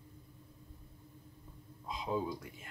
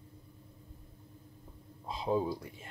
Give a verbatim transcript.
Holy